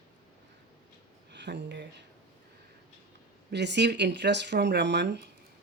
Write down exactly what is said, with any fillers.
one hundred. Received interest from Raman.